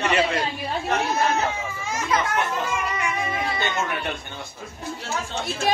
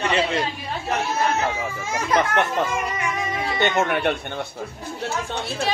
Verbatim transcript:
एक और ना चल से ना बस